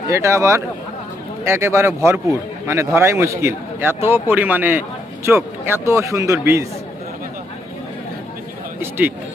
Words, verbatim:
এটা আবার একেবারে ভরপুর, মানে ধরাই মুশকিল, এত পরিমাণে চোখ, এত সুন্দর বীজ স্টিক।